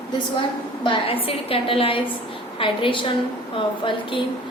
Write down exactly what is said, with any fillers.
This one by acid catalyze hydration of alkene